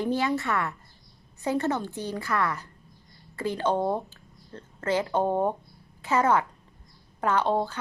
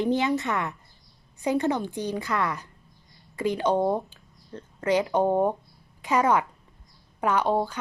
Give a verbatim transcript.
เมี่ยงค่ะเส้นขนมจีนค่ะกรีนโอ๊กเรดโอ๊กแครอทปลาโอค่ะ